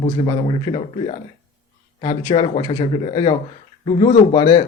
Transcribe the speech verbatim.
မွတ်စလင်ဘာသာဝင်တွေဖြစ်တော့တွေ့ရတယ်ဒါတစ်ချက်ကလည်းကွာခြားချက်ဖြစ်တယ်အဲကြောင့်လူမျိုးစုံပါတဲ့